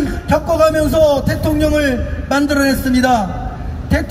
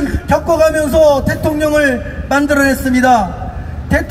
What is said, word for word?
겪어가면서 대통령을 만들어냈습니다.